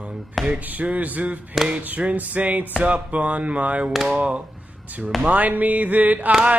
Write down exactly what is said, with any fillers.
Pictures of patron saints up on my wall to remind me that I